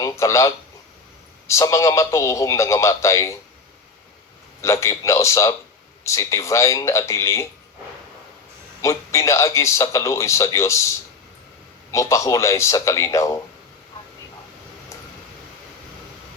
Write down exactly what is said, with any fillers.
kalag sa mga matuuhong nangamatay. Lagip na usab si Divine Adili, mo pinaagi sa kaluoy sa Dios, mo pahulay sa kalinaw.